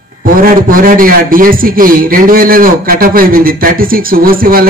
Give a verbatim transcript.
పోరాడి పోరాడి ఆ డిఎస్సికి రెండు వేలలో కటప్ అయిపోయింది. థర్టీ సిక్స్ ఓసీ వాళ్ళ